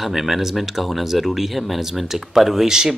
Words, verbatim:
हमें मैनेजमेंट का होना ज़रूरी है। मैनेजमेंट एक परवेशिव